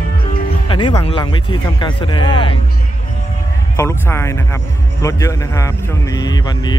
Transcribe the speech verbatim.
อันนี้หลังหลังเวทีทำการแสดงของลูกชายนะครับรถเยอะนะครับช่วงนี้วันนี้